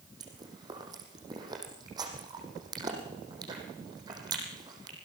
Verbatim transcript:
(no speech)